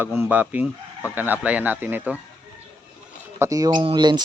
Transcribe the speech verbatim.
bagong bapping pagka na-applyan natin ito. Pati yung lens